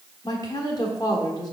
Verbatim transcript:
My Canada father does